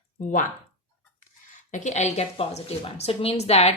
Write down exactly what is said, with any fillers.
one. Okay, I'll get positive one. So it means that